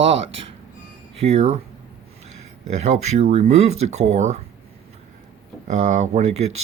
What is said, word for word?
slot here that helps you remove the core uh, when it gets